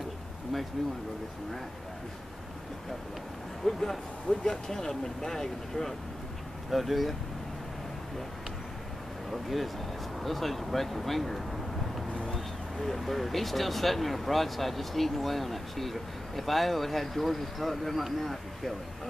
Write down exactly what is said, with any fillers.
It makes me want to go get some rats. We've got we've got ten of them in a bag in the truck. Oh, do you? Yeah. Well, get his ass. Those things will break your finger. He's still sitting there broadside, just eating away on that cheese. If I would have George's caught them right now, I could kill it.